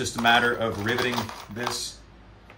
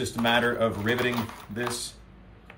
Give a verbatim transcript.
Just a matter of riveting this